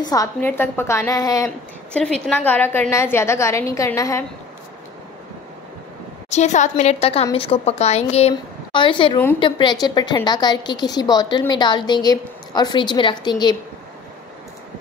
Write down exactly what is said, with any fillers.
सात मिनट तक पकाना है। सिर्फ इतना गाढ़ा करना है, ज़्यादा गाढ़ा नहीं करना है। छः सात मिनट तक हम इसको पकाएंगे और इसे रूम टेम्परेचर पर ठंडा करके किसी बोतल में डाल देंगे और फ्रिज में रख देंगे।